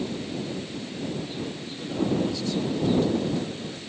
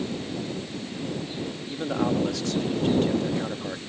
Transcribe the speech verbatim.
Even the obelisks of Egypt have their counterpart.